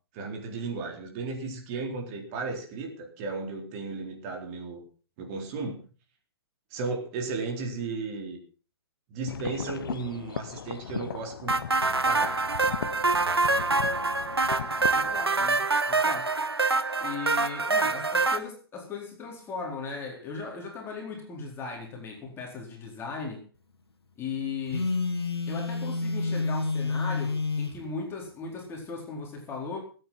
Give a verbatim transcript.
ferramenta de linguagem. Os benefícios que eu encontrei para a escrita, que é onde eu tenho limitado meu meu consumo, são excelentes e dispensam um assistente que eu não posso pagar. E é, as, coisas, as coisas se transformam, né? Eu já, eu já trabalhei muito com design também, com peças de design, e eu até consigo enxergar um cenário em que muitas, muitas pessoas, como você falou,